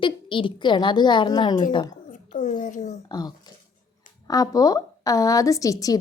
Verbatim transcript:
ഇരിക്കുകയാണ്, അത് കാരണമാണ് കേട്ടോ. ഓക്കെ, അപ്പോൾ അത് സ്റ്റിച്ച് ചെയ്ത്